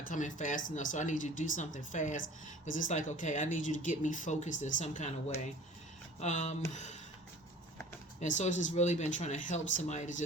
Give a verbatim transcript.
coming fast enough, so I need you to do something fast, because it's like, okay, I need you to get me focused in some kind of way. Um, and so it's just really been trying to help somebody to just